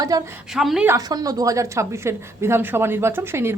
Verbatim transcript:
হাজার সামনেই আসন্ন দু হাজার ছাব্বিশের বিধানসভা নির্বাচন, সেই